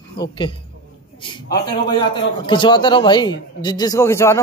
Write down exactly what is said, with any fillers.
okay, आते रहो भाई, आते रहो, खिंचवाते रहो भाई, जिस जिसको खिंचवाना